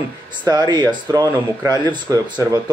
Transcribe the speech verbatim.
Stariji astronom u Kraljevskoj observatoriji